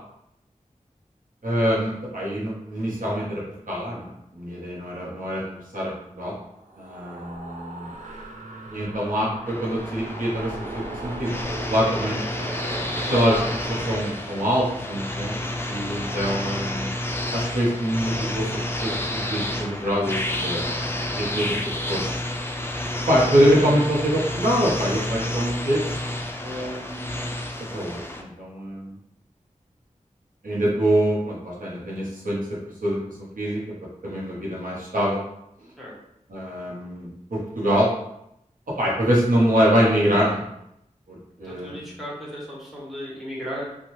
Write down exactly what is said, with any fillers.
Hum, epá, e não- inicialmente era por cá lá, não é? A minha ideia não era, não era regressar a Portugal. Hum, e então lá foi quando eu decidi que queria também ser educação física. Lá também os salários de professor são, são altos, são muito bons. E então hum, acho que foi isso que me motivou a ser professor no grau e a ter esse professor. Pá, depois eventualmente voltei para Portugal, pá, e os pais estão muito tempo. Então hum, ainda estou, pronto, lá está, ainda tenho esse sonho de ser professor de educação física, para ter também uma vida mais estável Certo. hum, por Portugal. Opa, e para ver se não me leva a emigrar, porque Estados Unidos, cá, tens essa opção de emigrar.